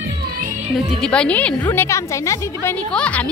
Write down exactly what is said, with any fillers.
दिदी बहिनी रुने काम छैन दिदी बहिनीको हामी